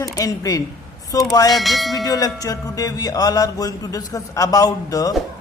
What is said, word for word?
in brain. So via this video lecture today we all are going to discuss about the